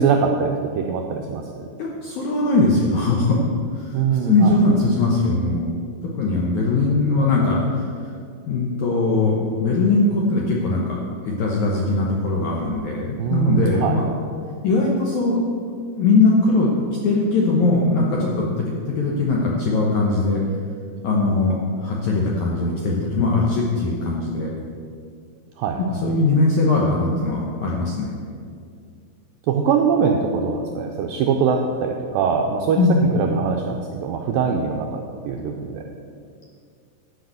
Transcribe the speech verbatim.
づらかったりする経験もあったりします？それはないですよ。普通に十分通じますよ。特にあのベルリンはなんか、うんとベルリン語って結構なんかいたずら好きなところがあるんで、なので、はい、意外とそうみんな黒着てるけどもなんかちょっと時々なんか違う感じであのはっちゃけた感じで着てる時もあるしっていう感じで、はい、そういう二面性があるかなっていうのはありますね。他の場面とかどうなんですかね。それ仕事だったりとか、そういったさっきのクラブの話なんですけど、まあ、普段着の中っていう部分で